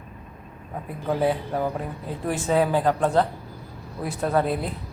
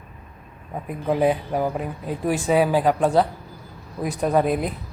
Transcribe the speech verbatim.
Traffic গ'লে যাব পাৰিম। এইটো হৈছে মেঘা প্লাজা, উইষ্টাৰ চাৰিআলি।